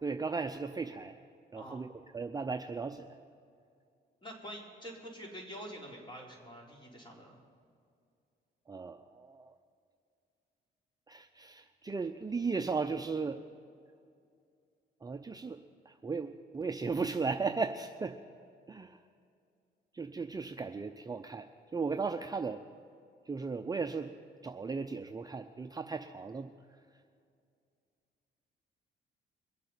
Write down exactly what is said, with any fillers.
对，刚开始是个废柴，然后后面扯慢慢成长起来。那关于这部剧跟妖精的尾巴有什么利益在上的呢？呃，这个利益上就是，呃，就是我也我也写不出来，就就就是感觉挺好看，就是我当时看的，就是我也是找那个解说看，就是它太长了。